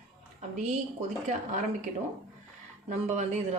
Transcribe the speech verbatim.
அப்படி கொதிக்க ஆரம்பிக்கட்டும். நம்ம வந்து இதில்